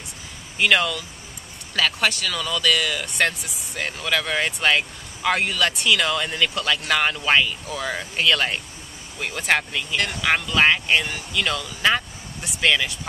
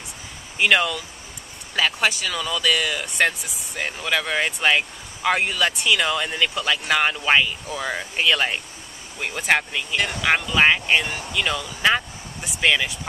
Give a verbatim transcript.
you know, that question on all the census and whatever. It's like, are you Latino? And then they put like non-white, or, and you're like, wait, what's happening here? And I'm black, and, you know, not the Spanish part.